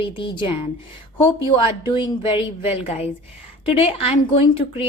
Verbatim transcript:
Preeti Jain. Hope you are doing very well, guys. Today I'm going to create